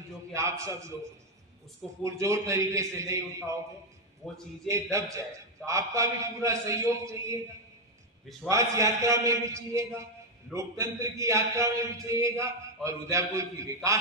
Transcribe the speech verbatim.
जो कि आप सब लोग उसको पुरजोर तरीके से नहीं उठाओगे, वो चीजें दब जाए। तो आपका भी पूरा सहयोग चाहिएगा, विश्वास यात्रा में भी चाहिएगा, लोकतंत्र की यात्रा में भी चाहिएगा और उदयपुर की विकास